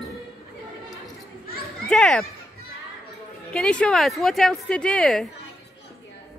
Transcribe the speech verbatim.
Deb, can you show us what else to do?